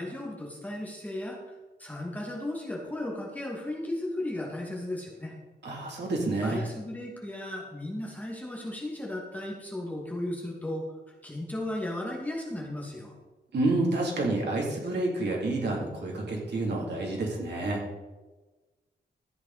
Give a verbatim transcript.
大丈夫と伝える姿勢や参加者同士が声を掛け合う雰囲気づくりが大切ですよね。ああ、そうですアイね。スブレイクやみんな最初は初心者だったエピソードを共有すると緊張が和らぎやすくなりますよ。うん、確かにアイスブレイクやリーダーの声かけっていうのは大事ですね。